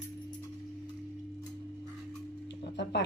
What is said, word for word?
आता